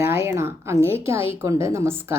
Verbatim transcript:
നാരായണ അങ്ങേക്കായിക്കൊണ്ട് നമസ്കാരം.